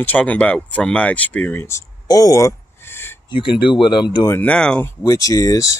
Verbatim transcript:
I'm talking about from my experience. Or you can do what I'm doing now, which is